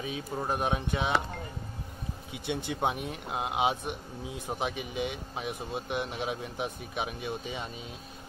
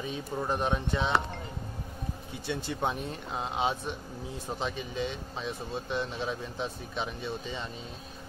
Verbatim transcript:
पुरवठादारांच्या किचनची पाणी आज मी स्वतः केलेले आहे। माझ्यासोबत नगर अभियंता श्री कारंजे होते आणि